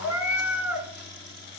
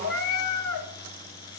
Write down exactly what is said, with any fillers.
(no speech)